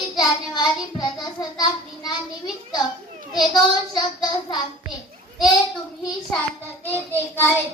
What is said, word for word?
जानेवारी प्रजासत्ताक दिनानिमित्त जे दोन शब्द सांगते ते तुम्ही शांततेत ऐकावे.